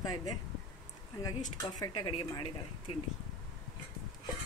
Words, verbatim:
ಇದ್ದೆ, ಹಾಗಾಗಿ ಇಷ್ಟು ಪರ್ಫೆಕ್ಟಾಗಿ ಅಡುಗೆ ಮಾಡಿದ್ದಾಳೆ ತಿಂಡಿ.